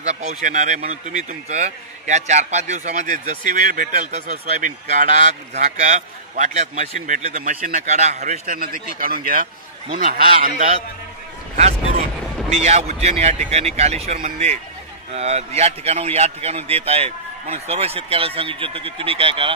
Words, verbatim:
पाऊस येणार आहे म्हणून तुम्ही तुमचं या चार पाच दिवसामध्ये जशी वेळ भेटेल तसं सोयाबीन काढा, झाका, वाटल्यास मशीन भेटले तर मशीननं काढा, हार्वेस्टरनं देखील काढून घ्या. म्हणून हा अंदाज खास करून मी या उज्जैन या ठिकाणी कालेश्वर मंदिर या ठिकाणाहून या ठिकाणाहून देत आहे. म्हणून सर्व शेतकऱ्याला सांगू इच्छितो की तुम्ही काय करा,